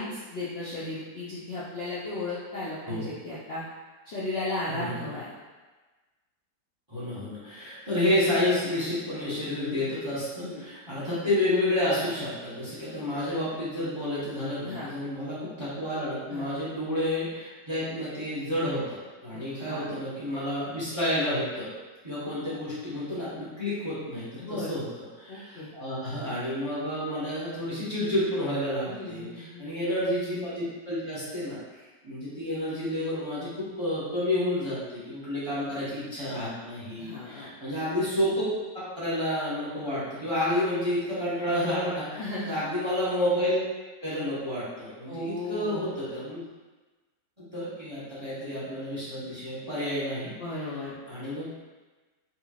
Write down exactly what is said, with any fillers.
आधीच देतं शरीर, की जिथे आपल्याला ते ओळखता आलं हो. पाहिजे, की आता शरीराला आराम बरोबर. हवाय. हो ना, हो ना. तर हे सायन्स निश्चितपणे शरीर देतच असतं. अर्थात ते वेगवेगळे असू शकतात. जसं की आता माझ्या बाबतीत जर बोलायचं झालं ना, हां. तर मला खूप थकवा आला ना, तर हां. माझे डोळे जे आहेत ना, ते जड होतात आणि काय अच्छा. होतं ना, की मला विसरायला होतं किंवा कोणत्या गोष्टी म्हणतो ना आपण क्लिक होत नाही, तर तसं बरं. होतं. ओके. अ, आणि मग अ, मला थोडीशी चिड पण व्हायला हं, लागते हं, हं. आणि एनर्जी जी माझी जी असते ना, म्हणजे ती एनर्जी लेव्हल माझी खूप अ, कमी होऊन जाते, की कुठले काम करायची इच्छा राहत नाही. हां. म्हणजे अगदी सोपं काम करायला नको वाटतं किंवा अगदी म्हणजे इतका कंटाळा आला ना, तर अगदी मला मोबाईल घ्यायला नको वाटतं. म्हणजे इतकं ओह! होतं. तर मग होतं, की आता काहीतरी आपल्याला विश्रांतीशिवाय पर्याय नाही बरोबर. आणि मग